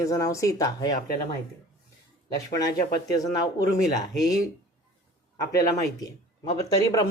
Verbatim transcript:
त्याचं नाव सीता हे आपल्याला माहिती आहे. लक्ष्मणाच्या पत्नीचं नाव उर्मिला हेही आपल्याला माहिती आहे. मग तरी ब्रह्म